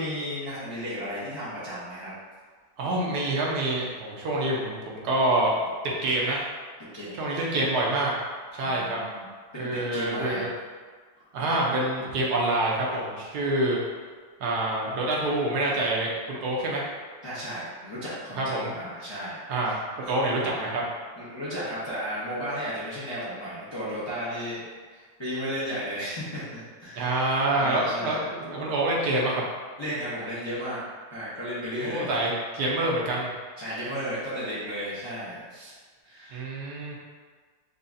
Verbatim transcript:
มีงานอดิเรกอะไรที่ทำประจำไหมครับอ๋อมีครับมีโอ้ช่วงนี้ผมผมก็ติดเกมนะติดเกมช่วงนี้เล่นเกมบ่อยมากใช่ครับคือเป็นเป็นเกมอะไรคืออ่าเป็นเกมออนไลน์ครับผมชื่ออ่าโดตาทูไม่แน่ใจคุณโอ๊คใช่ไหมน่าใช่รู้จักครับผมอ่าใช่อ่าคุณโอ๊คเนี่ยรู้จักไหมครับรู้จักครับแต่โมบ้าเนี่ยอาจจะไม่ใช่แนวผมหน่อยตัวโดตานี่ปีไม่เล่นใหญ่เลยอ่าแล้วใช่แล้วคุณโอ๊คเล่นเกมไหมครับเล่นกันผมเล่นเยอะมากอ่าก็เล่นไปเรื่อยโอ้แต่เกมเมอร์เหมือนกันใช่เกมเมอร์ตั้งแต่เด็กเลยใช่อืม